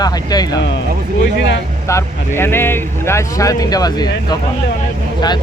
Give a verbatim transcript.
হাইটটা এনে রাত সাড়ে তিনটা বাজে তখন